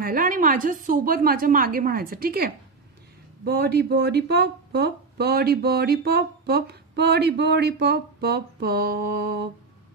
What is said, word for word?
आणि माझ्या सोबत माझ्या मागे म्हणायचं, ठीक आहे. Body body pop pop, body body pop pop, body body pop pop pop.